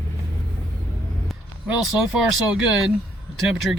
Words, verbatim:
Well, so far so good. The temperature